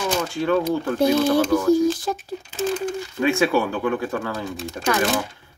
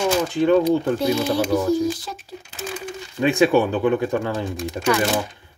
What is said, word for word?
Oh, Ciro ha avuto il primo Tamagotchi. No, il secondo, quello che tornava in vita. Qui abbiamo